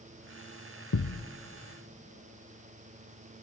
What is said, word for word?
(no speech)